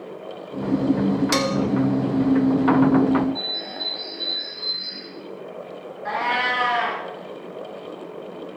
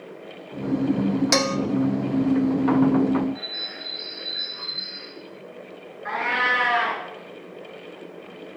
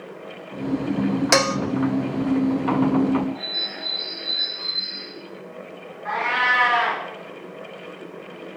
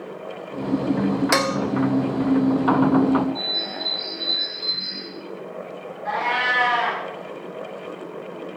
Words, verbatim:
(no speech)